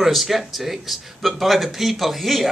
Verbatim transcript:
Skeptics, but by the people here